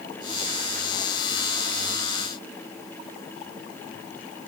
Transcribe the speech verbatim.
(no speech)